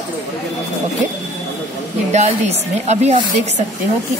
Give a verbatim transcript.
Okay, ये डाल दी इसमें। अभी आप देख सकते हो कि